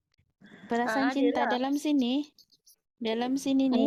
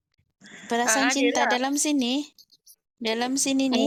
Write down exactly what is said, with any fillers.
Perasaan ah, cinta dalam sini, dalam sini nih